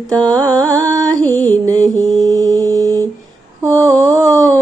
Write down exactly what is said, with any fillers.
ही नहीं हो।